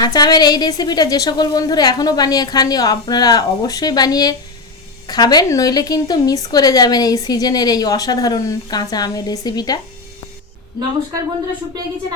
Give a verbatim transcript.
কাঁচা আমের এই রেসিপিটা যে সকল বন্ধুরা এখনও বানিয়ে খাননি আপনারা অবশ্যই বানিয়ে খাবেন, নইলে কিন্তু মিস করে যাবেন এই সিজনের এই অসাধারণ কাঁচা আমের রেসিপিটা। নমস্কার বন্ধুরা, সুপ্রিয়া কিচেন